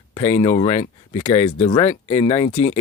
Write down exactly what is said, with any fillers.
paying no rent, because the rent in nineteen